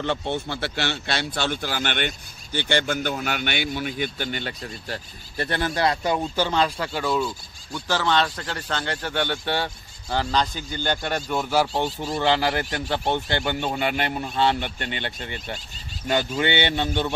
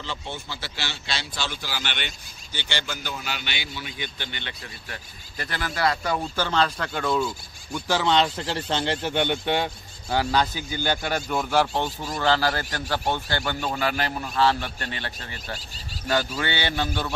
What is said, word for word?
पाऊस मात्र कायम चालूच राहणार आहे, ते काही बंद होणार नाही म्हणून हे त्यांनी लक्षात घेतलं. त्याच्यानंतर आता उत्तर महाराष्ट्राकडे वळू. उत्तर महाराष्ट्राकडे सांगायचं झालं तर नाशिक जिल्ह्याकडे जोरदार पाऊस सुरू राहणार आहे, त्यांचा पाऊस काही बंद होणार नाही म्हणून हा अंदाज त्यांनी लक्षात घेतला. धुळे, नंदुरबार